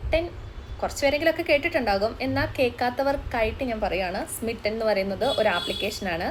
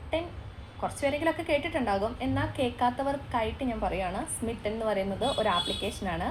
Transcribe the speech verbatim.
സ്മിട്ടൻ കുറച്ച് പേരെങ്കിലൊക്കെ കേട്ടിട്ടുണ്ടാകും. എന്നാൽ കേൾക്കാത്തവർക്കായിട്ട് ഞാൻ പറയുകയാണ്, സ്മിട്ടൻ എന്ന് പറയുന്നത് ഒരു ആപ്ലിക്കേഷനാണ്.